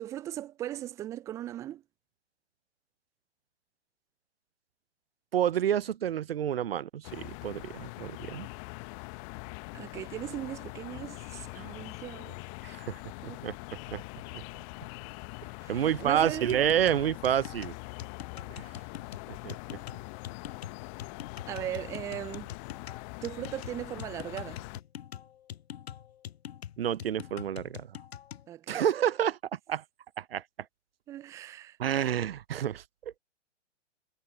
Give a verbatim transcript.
¿Tu fruta se puede sostener con una mano? Podría sostenerse con una mano, sí, podría, podría. Ok, ¿tienes semillas pequeñas? Es muy fácil, eh, es muy fácil. A ver, eh, ¿tu fruta tiene forma alargada? No tiene forma alargada. Okay.